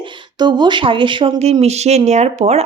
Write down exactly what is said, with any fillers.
তবুও শাকের সঙ্গে মিশিয়ে নেওয়ার পর